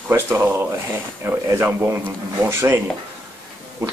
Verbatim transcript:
Questo è, è già un buon, un buon segno.